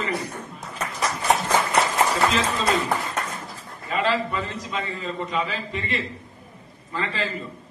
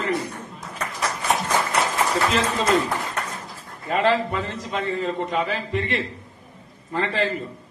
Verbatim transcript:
ఏడాది పది నుంచి పదిహేను వేల కోట్ల ఆదాయం పెరిగేది మన టైంలో.